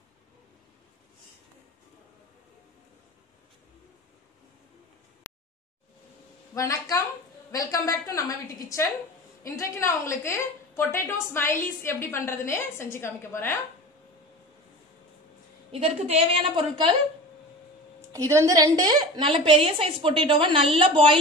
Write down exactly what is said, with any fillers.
வணக்கம், welcome back to நம்ம வீட்டு கிச்சன். இன்றைக்கு நான் உங்களுக்கு பொட்டேட்டோ ஸ்மைலிஸ் எப்படி பண்றதுன்னு செஞ்சு காமிக்க போறேன். இதற்கு தேவையான பொருட்கள், இது வந்து ரெண்டு நல்ல பெரிய சைஸ் பொட்டேட்டோவை நல்லா பாயில்